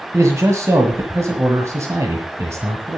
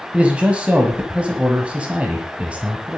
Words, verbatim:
It is just so with the present order of society. It is not correct.